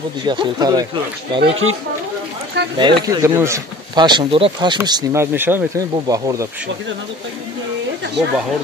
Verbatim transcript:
Bu دیگه خیلی‌تره. برای کی؟ برای کی درنوش پاشم داره پاشمش نیمت میشه میتونی با بهار دپشی. با بهار